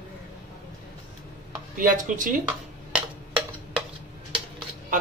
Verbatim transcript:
পেঁয়াজ কুচি,